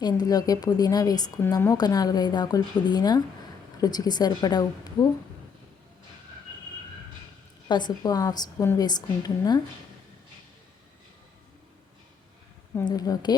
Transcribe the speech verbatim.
ఇందులోకి పుదీనా వేసుకుందాము. ఒక నాలుగైదు ఆకులు పుదీనా, రుచికి సరిపడా ఉప్పు, పసుపు హాఫ్ స్పూన్ వేసుకుంటున్నా. ఇందులోకి